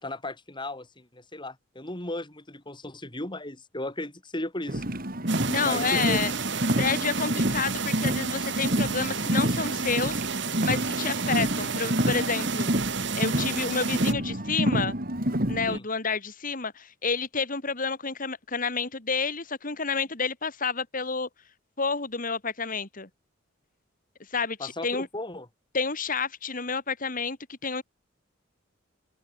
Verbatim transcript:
tá na parte final, assim, né? Sei lá. Eu não manjo muito de construção civil, mas eu acredito que seja por isso. Não, é... Prédio é complicado porque às vezes você tem problemas que não são seus, mas que te afetam. Por, por exemplo, eu tive o meu vizinho de cima, né, o do andar de cima, ele teve um problema com o encanamento dele, só que o encanamento dele passava pelo forro do meu apartamento. Sabe? Passava tem um, forro? Tem um shaft no meu apartamento que tem um